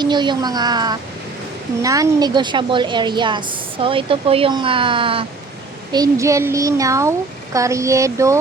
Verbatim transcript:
inyo yung mga non-negotiable areas. So ito po yung uh, Angel Linaw, Carriedo,